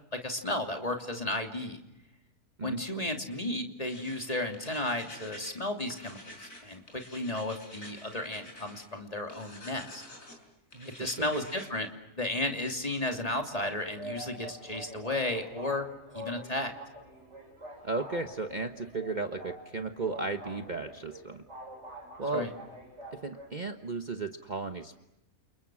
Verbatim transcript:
like a smell that works as an I D. When Hmm. two ants meet, they use their antennae to smell these chemicals and quickly know if the other ant comes from their own nest. If the smell Interesting. is different, the ant is seen as an outsider and usually gets chased away or even attacked. Okay, so ants have figured out like a chemical I D badge system. That's right. Well, if an ant loses its colony's